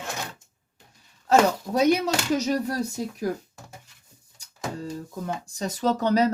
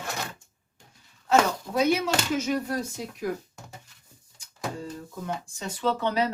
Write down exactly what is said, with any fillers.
Alors, vous voyez, moi, ce que je veux, c'est que, euh, comment, ça soit quand même